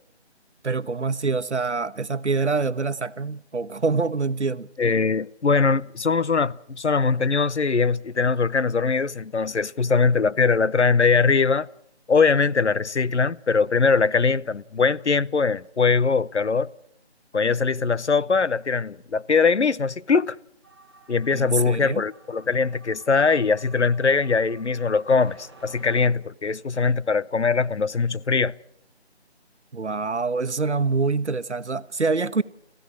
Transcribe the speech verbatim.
Pero ¿cómo así? O sea, ¿esa piedra de dónde la sacan? ¿O cómo? No entiendo. Eh, bueno, somos una zona montañosa y, hemos- y tenemos volcanes dormidos, entonces justamente la piedra la traen de ahí arriba. Obviamente la reciclan, pero primero la calientan buen tiempo en fuego o calor. Cuando ya saliste la sopa, la tiran la piedra ahí mismo, así, ¡cluc! Y empieza a ¿En burbujear por, serio? el- por lo caliente que está y así te lo entregan y ahí mismo lo comes, así caliente, porque es justamente para comerla cuando hace mucho frío. Wow, eso suena muy interesante. O sea, sí había escuchado